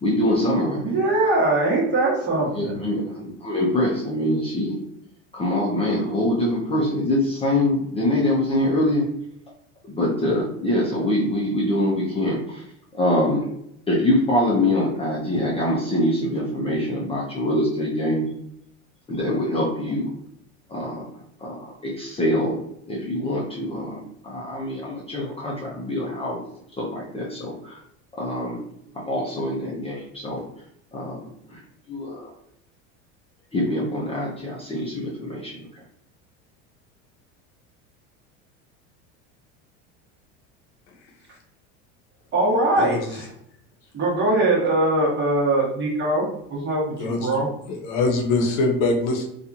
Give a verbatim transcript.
We doing something right. Yeah, ain't that something? Yeah, man, I'm impressed. I mean, she come off, man, a whole different person. Is this the same Danae that was in here earlier? But uh, yeah, so we we we doing what we can. Um, if you follow me on I G, I'm gonna send you some information about your real estate game that would help you uh, uh, excel if you want to. Uh, I mean, I'm a general contractor, build houses, stuff like that. So um, I'm also in that game. So um, you uh, hit me up on the I G. I'll send you some information. Okay. All right. Go go ahead, uh, uh, Nico. What's up with you, bro? I just been sitting back listening.